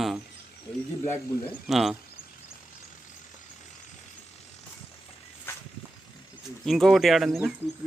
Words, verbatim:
ఇది black bull ఇంకొకటి ఆడండి.